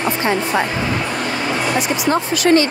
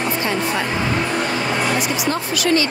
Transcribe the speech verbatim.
Auf keinen Fall. Was gibt es noch für schöne Ideen?